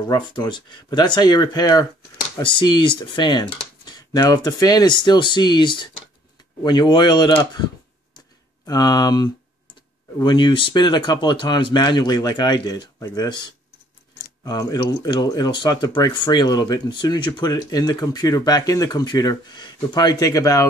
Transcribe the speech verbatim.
rough noise. But that's how you repair a seized fan. Now, if the fan is still seized when you oil it up, um, when you spin it a couple of times manually, like I did, like this, um, it'll it'll it'll start to break free a little bit. And as soon as you put it in the computer, back in the computer, it'll probably take about